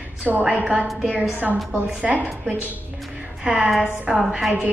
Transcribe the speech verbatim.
So I got their sample set, which has um, hydration